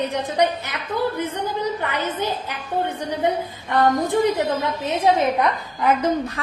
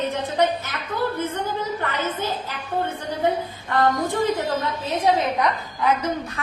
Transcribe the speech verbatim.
পেয়ে যাচ্ছ। তাই এত রিজনেবল প্রাইসে এত রিজনেবল মজুরিতে তোমরা পেয়ে যাবে এটা একদম।